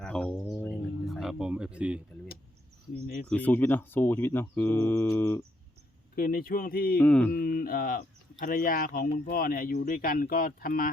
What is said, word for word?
โอ้ครับผม เอฟ ซี คือสู้ชีวิตเนาะสู้ชีวิตเนาะคือคือในช่วงที่คุณภรรยาของคุณพ่อเนี่ยอยู่ด้วยกันก็ทำมา